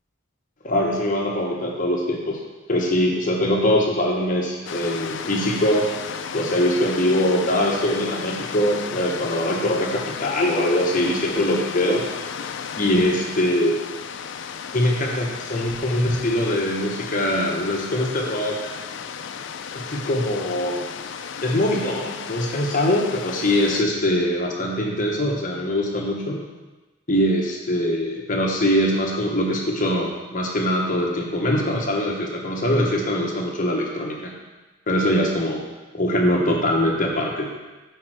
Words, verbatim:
Ah, es mi banda favorita de todos los tiempos. Crecí, o sea, tengo todos sus álbumes en físico, los he visto en vivo cada vez que vienen a México, eh, cuando van a Corona Capital o algo así, siempre los veo. Y este. Y me encanta, son como un estilo de música, no es como este rock, así como. Es movido, no es cansado, pero sí es este, bastante intenso, o sea, a mí me gusta mucho. Y este, pero sí es más como lo que escucho más que nada todo el tiempo, menos cuando salgo de fiesta. Cuando salgo de fiesta me gusta mucho la electrónica, pero eso ya es como un género totalmente aparte.